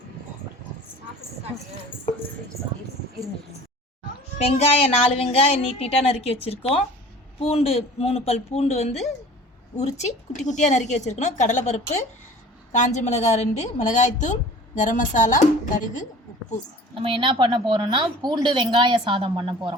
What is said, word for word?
வெங்காயம் நாலு வெங்காயம் நீட் நீட்டாக நறுக்கி வச்சுருக்கோம். பூண்டு மூணு பல் பூண்டு வந்து உரித்து குட்டி குட்டியாக நறுக்கி வச்சுருக்கணும். கடலைப்பருப்பு, காஞ்ச மிளகாய் ரெண்டு, மிளகாய்த்தூள், கரம் மசாலா, கடுகு, உப்பு. நம்ம என்ன பண்ண போகிறோம்னா பூண்டு வெங்காய சாதம் பண்ண போகிறோம்.